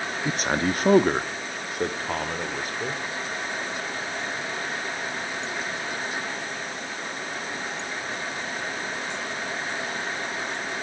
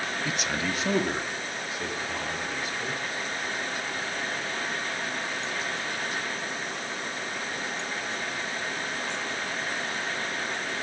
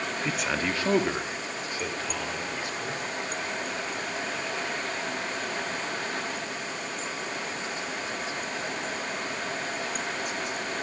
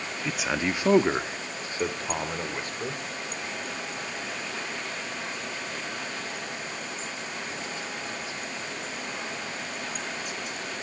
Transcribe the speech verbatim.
"It's Andy Foger," said Tom in a whisper.